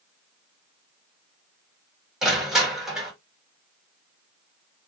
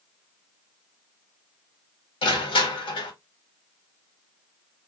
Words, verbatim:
(no speech)